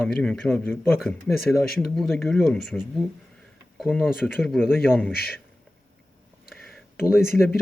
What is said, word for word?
tamiri mümkün olabilir. Bakın mesela şimdi burada görüyor musunuz? Bu kondansatör burada yanmış. Dolayısıyla bir